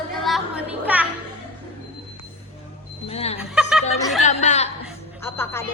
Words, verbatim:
Setelah menikah. Nah, setelah menikah Mbak, apakah